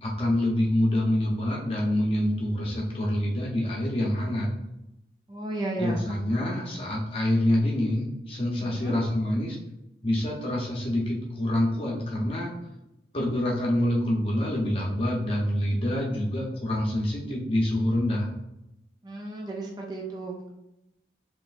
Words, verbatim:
akan lebih mudah menyebar dan menyentuh reseptor lidah di air yang hangat. Oh, ya ya. Biasanya, saat airnya dingin, sensasi Mhm. rasa manis bisa terasa sedikit kurang kuat karena pergerakan molekul gula lebih lambat dan lidah juga kurang sensitif di suhu rendah. Mmm, jadi seperti itu.